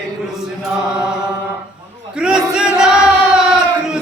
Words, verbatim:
Krishna Krishna